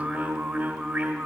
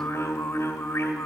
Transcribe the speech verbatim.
(no speech)